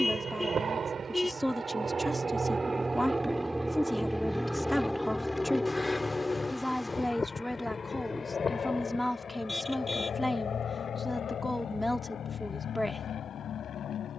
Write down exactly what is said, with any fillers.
those bad words, and she saw that she must trust her secret with Whitebread, since he had already discovered half the truth. His eyes blazed red like coals, and from his mouth came smoke and flame, so that the gold melted before his breath.